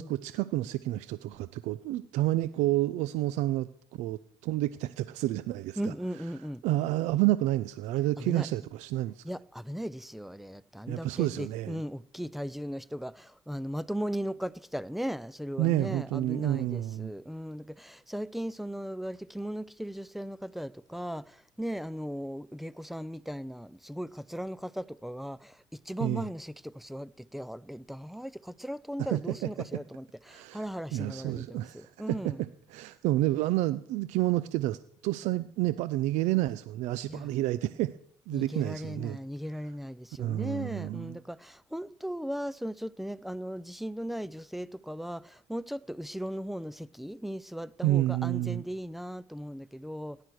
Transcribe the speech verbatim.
こう近くの席の人とかってこうたまにこうお相撲さんがこう飛んできたりとかするじゃないですか。あ、危なくないんですよね。あれで怪我したりとかしないんですか。いや危ないですよあれ。だってあんだけそうですよね、うん、大きい体重の人があのまともに乗っかってきたらね、それは ね, ね危ないです、うんうん、だから最近その割と着物着てる女性の方だとかね、あの芸妓さんみたいなすごいカツラの方とかが一番前の席とか座ってて、うん、あれだいカツラ飛んだらどうするのかしらと思ってハラハラしながら見てます。うん、でもね、あんな着物着てたらとっさにねパッて逃げれないですもんね。足パッて開いてできないですよね。逃げられないですよね。うんうん、だから本当はそのちょっとね、あの自信のない女性とかはもうちょっと後ろの方の席に座った方が安全でいいなと思うんだけど。